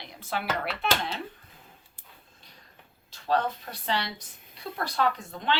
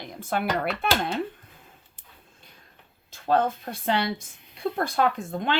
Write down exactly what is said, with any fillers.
So I'm going to write that in. twelve percent. Cooper's Hawk is the wine.